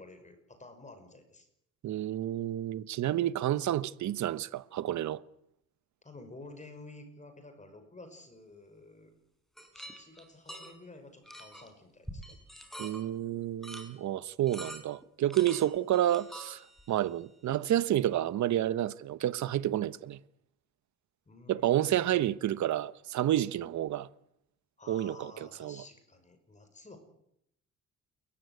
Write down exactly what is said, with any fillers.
言われるパターンもあるみたいです。うーん、ちなみに閑散期っていつなんですか、箱根の。多分ゴールデンウィーク明けだからろくがつ、しちがつ初めぐらいがちょっと閑散期みたいですね。うーん、あ、そうなんだ。逆にそこから、まあでも夏休みとかあんまりあれなんですかね、お客さん入ってこないんですかね。うーやっぱ温ん、泉入りに来るから寒い時期の方が多いのか、お客さんは。ああ、確かに。夏は